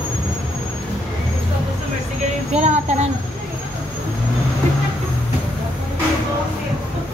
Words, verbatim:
Pira nga tanan.